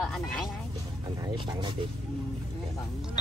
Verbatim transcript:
Anh Hải Hải. Anh Hải tặng đây chị. Ừ,